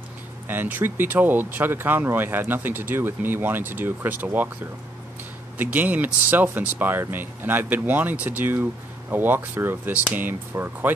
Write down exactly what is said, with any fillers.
And truth be told, Chuggaaconroy had nothing to do with me wanting to do a Crystal walkthrough. The game itself inspired me, and I've been wanting to do a walkthrough of this game for quite